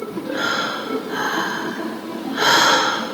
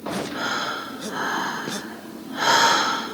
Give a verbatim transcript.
(no speech)